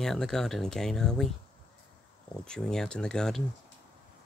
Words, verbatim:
Out in the garden again, are we? Or chewing out in the garden?